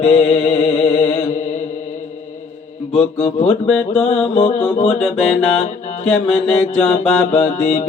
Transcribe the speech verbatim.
বুক ফুটবে তো মুখ ফুটবে না, কেমনে জবাব দিবে।